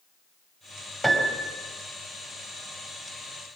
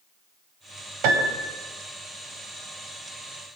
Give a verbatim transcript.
(no speech)